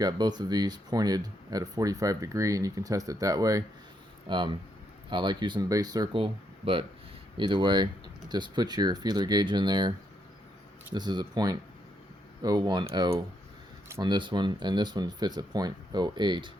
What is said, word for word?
got both of these pointed at a forty-five degree, and you can test it that way. Um, I like using base circle, but either way, just put your feeler gauge in there. This is a point oh one oh on this one, and this one fits at point oh eight.